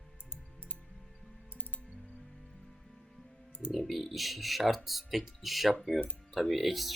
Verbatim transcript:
Yine bir iş şart pek iş yapmıyor. Tabii ekstra